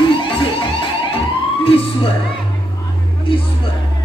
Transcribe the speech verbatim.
ईश्वर ईश्वर